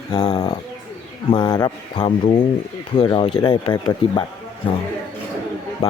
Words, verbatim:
มารับความรู้เพื่อเราจะได้ไปปฏิบัติเนาะ